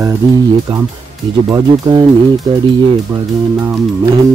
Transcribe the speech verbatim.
करिए काम, निज बाजू कनी करिए बदनाम, मेहनत